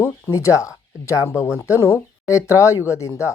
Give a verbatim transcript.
ನಿಜ. ಜಾಂಬವಂತನು ತ್ರೇತಾಯುಗದಿಂದ